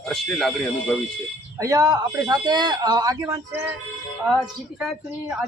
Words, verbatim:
હર્ષની લાગણી અનુભવી છે. અહીંયા આપણી સાથે આગેવાન છે જીપી સાહેબ શ્રી